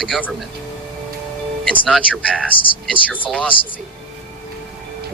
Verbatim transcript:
the government. It's not your past, it's your philosophy.